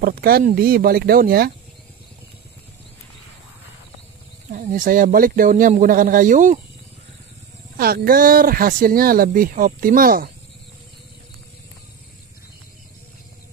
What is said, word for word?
semprotkan di balik daun ya. Nah, ini saya balik daunnya menggunakan kayu agar hasilnya lebih optimal.